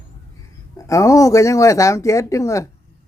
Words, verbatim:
เอ้าก็ยังว่าสามเจ็ดจังว่า